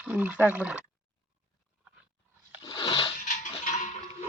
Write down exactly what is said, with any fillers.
ಹ್ಞೂ ಸಾಕು ಬಿಡು.